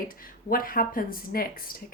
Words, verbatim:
What happens next?